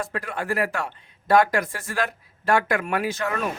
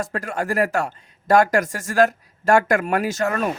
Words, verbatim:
hospital అధినేత doctor Shashidhar, doctor మనీషాలను